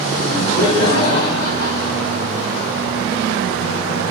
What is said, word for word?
(no speech)